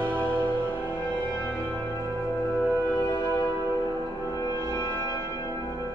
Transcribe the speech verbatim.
(no speech)